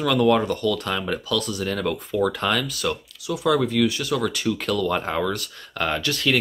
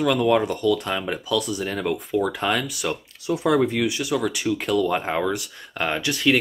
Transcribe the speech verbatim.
run the water the whole time, but it pulses it in about four times. So, so far we've used just over two kilowatt hours, uh, just heating